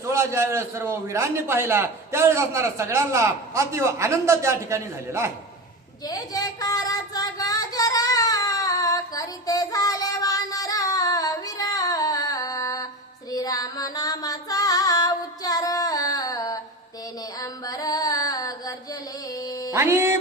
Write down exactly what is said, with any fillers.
सोहळा ज्यावेळेस सर्व वीरांनी पाहिला त्यावेळेस असणारा सगळ्यांना अतिव आनंद त्या ठिकाणी झालेला आहे. जय जयकाराचा गजरा करीते झाले वानर वीर, श्रीराम नामाचा उच्चार तेने अंबर गर्जले आणि